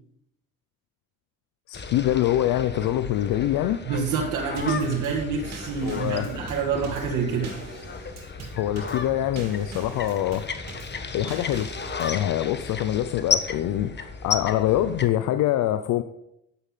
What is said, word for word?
سكي ده اللي هو يعني تزلج بالجليد يعني. بالظبط، انا بالنسبه لي نفسي حاجه اجرب حاجه زي كده. هو السكي ده يعني الصراحه هي حاجه حلوه يعني. بص عشان بس يبقى في على بياض، هي حاجه فوق